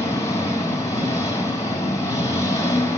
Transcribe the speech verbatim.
(no speech)